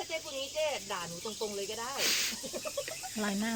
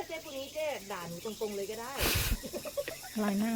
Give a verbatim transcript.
เจ๊พวกนี้เจ๊ด่าหนูตรงๆเลยก็ได้อร่อยมาก